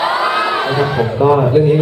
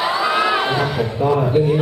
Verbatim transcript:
นะครับผมก็เรื่องนี้